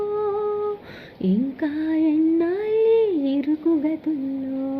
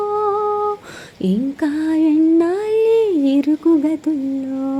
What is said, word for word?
ఇంకా ఎన్నాళ్ళే ఇరుకు గతుల్లో